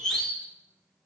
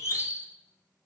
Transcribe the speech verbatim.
(no speech)